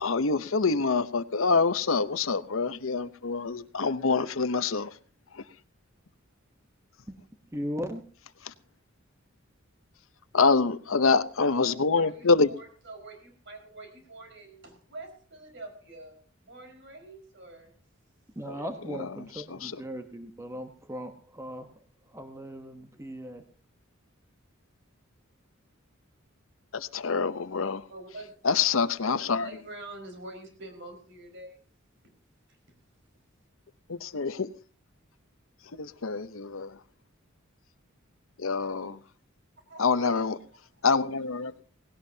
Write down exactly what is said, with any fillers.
Oh, you a Philly motherfucker. All right, what's up? What's up, bro? Yeah, bro. I'm born in Philly myself. You what? I was, I got, I was born in Philly. So were you, Michael, were you born in West Philadelphia? Born and raised, or? No, I was born in Kentucky, so, so. Jersey, but I'm from, uh, I live in P A. That's terrible, bro. That sucks, man. I'm sorry. Playground is where you spend most of your day. It's it's crazy, bro. Yo, I would never. I would never.